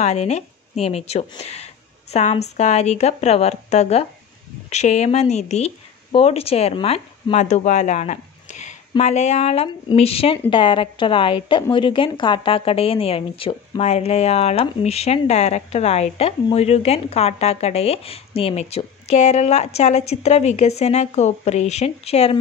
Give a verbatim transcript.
ബാലനെ നിയമിച്ചു. സാംസ്കാരിക പ്രവർത്തക ക്ഷേമനിധി board chairman മധുപാലാണ്. Malayalam mission ഡയറക്ടറായിട്ട് Murugan കാട്ടാക്കടയെ നിയമിച്ചു. മലയാളം മിഷൻ ഡയറക്ടറായിട്ട് മുരുകൻ കാട്ടാക്കടയെ നിയമിച്ചു. കേരള ചലച്ചിത്ര വികസന കോർപ്പറേഷൻ ചെയർമാൻ